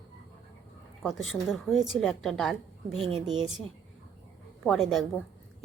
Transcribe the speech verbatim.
কত সুন্দর হয়েছিল, একটা ডাল ভেঙে দিয়েছে। পরে দেখব